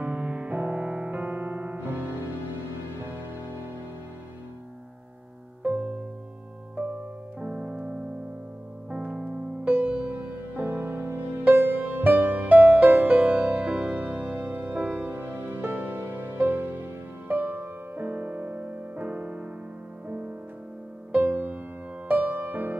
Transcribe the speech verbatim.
(no speech)